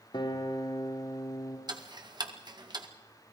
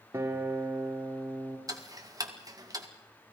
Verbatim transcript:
(no speech)